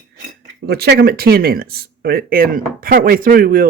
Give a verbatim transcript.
We're going to check them at ten minutes. And partway through, we'll